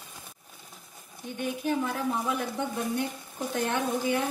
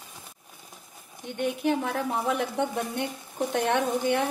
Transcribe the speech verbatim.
ये देखिए हमारा मावा लगभग बनने को तैयार हो गया है।